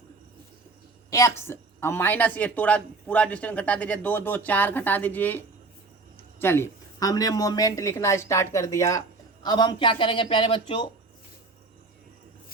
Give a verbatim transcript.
X और minus ये थोड़ा पूरा डिस्टेंस घटा दीजिए, दो दो चार घटा दीजिए। चलिए हमने मोमेंट लिखना स्टार्ट कर दिया। अब हम क्या करेंगे प्यारे बच्चों,